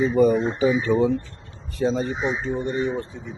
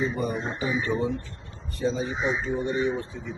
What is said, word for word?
उलटण ठेवून शेणाची पावती वगैरे व्यवस्थित